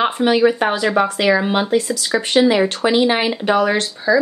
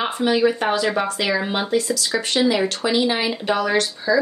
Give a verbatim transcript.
Not familiar with Bowser Box, they are a monthly subscription. They are twenty-nine dollars per